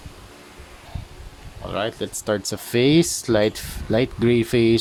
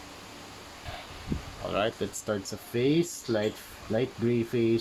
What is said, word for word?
Alright, let's start sa face. Light, light gray face.